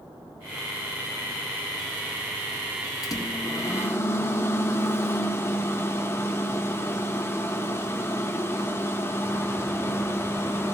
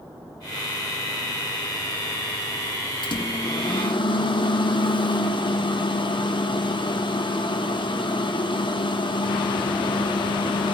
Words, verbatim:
(no speech)